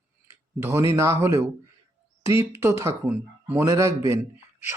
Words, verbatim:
ধনী না হলেও তৃপ্ত থাকুন। মনে রাখবেন,